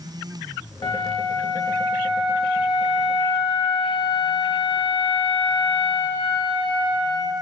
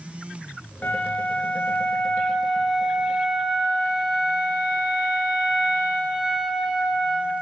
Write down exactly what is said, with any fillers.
(no speech)